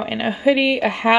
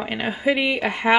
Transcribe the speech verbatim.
in a hoodie, a hat.